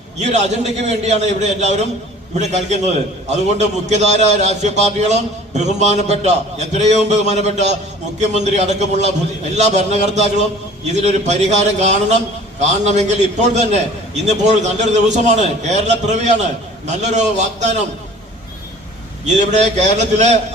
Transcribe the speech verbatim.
ഈ ഒരു അജണ്ടയ്ക്ക് വേണ്ടിയാണ് ഇവിടെ എല്ലാവരും ഇവിടെ കളിക്കുന്നത്. അതുകൊണ്ട് മുഖ്യധാര രാഷ്ട്രീയ പാർട്ടികളും ബഹുമാനപ്പെട്ട എത്രയോ ബഹുമാനപ്പെട്ട മുഖ്യമന്ത്രി അടക്കമുള്ള എല്ലാ ഭരണകർത്താക്കളും ഇതിലൊരു പരിഹാരം കാണണം. കാണണമെങ്കിൽ ഇപ്പോൾ തന്നെ, ഇന്നിപ്പോൾ നല്ലൊരു ദിവസമാണ്, കേരള പിറവിയാണ്, നല്ലൊരു വാഗ്ദാനം. ഇതിവിടെ കേരളത്തിലെ